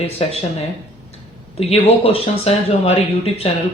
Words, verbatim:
Section है। तो ये वो क्वेश्चंस हैं जो हमारे यूट्यूब चैनल